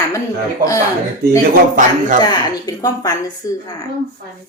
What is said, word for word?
มันเออตีด้วยความฝันครับจ้าอันนี้เป็นความฝันซื่อค่ะความฝัน